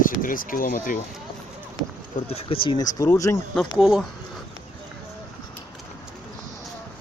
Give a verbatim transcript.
тридцять кілометрів фортифікаційних споруджень навколо.